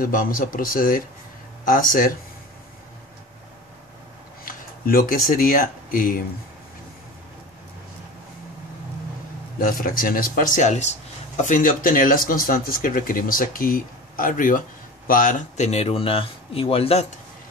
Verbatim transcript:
Vamos a proceder a hacer lo que sería eh, las fracciones parciales a fin de obtener las constantes que requerimos aquí arriba para tener una igualdad.